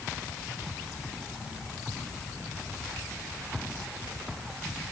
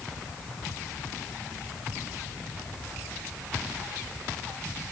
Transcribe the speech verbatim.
(no speech)